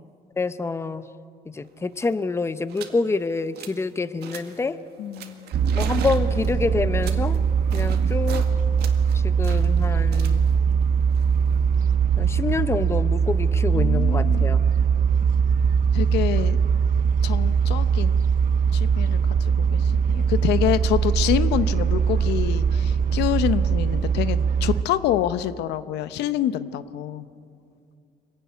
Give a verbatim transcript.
그래서 이제 대체물로 이제 물고기를 기르게 됐는데 음. 뭐 한번 기르게 되면서 그냥 쭉 지금 한 십 년 정도 물고기 키우고 있는 것 같아요. 되게 정적인 취미를 가지고 계시네요. 그 되게 저도 지인분 중에 물고기 키우시는 분이 있는데 되게 좋다고 하시더라고요. 힐링 된다고.